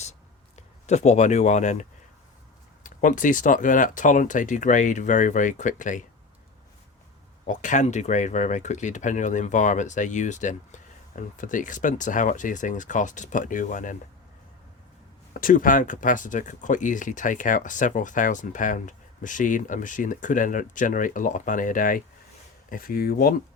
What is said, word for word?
just warm a new one, and once these start going out of tolerance, they degrade very, very quickly. Or can degrade very, very quickly, depending on the environments they're used in. And for the expense of how much these things cost, just put a new one in. A two pound capacitor could quite easily take out a several thousand pound machine, a machine that could end up generate a lot of money a day. If you want,